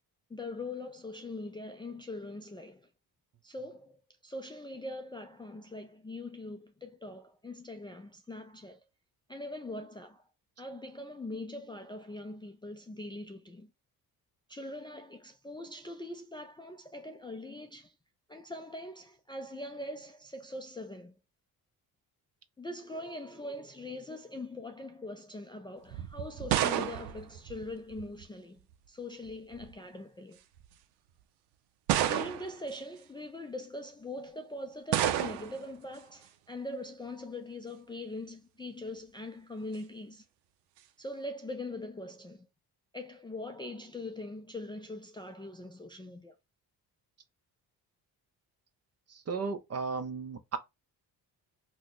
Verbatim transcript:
the role of social media in children's life. So, social media platforms like YouTube, TikTok, Instagram, Snapchat, and even WhatsApp have become a major part of young people's daily routine. Children are exposed to these platforms at an early age and sometimes as young as six or seven. This growing influence raises important question about how social media affects children emotionally, socially, and academically. During this session, we will discuss both the positive and negative impacts and the responsibilities of parents, teachers, and communities. So let's begin with the question. At what age do you think children should start using social media? So, um,